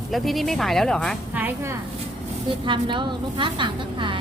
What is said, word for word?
แล้วที่นี่ไม่ขายแล้วเหรอคะขายค่ะคือทำแล้วลูกค้าสั่งก็ขาย